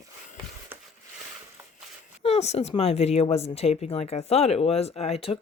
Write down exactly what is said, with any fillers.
Well, since my video wasn't taping like I thought it was, I took